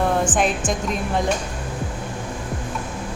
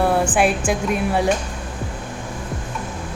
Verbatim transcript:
साईडचं ग्रीनवालं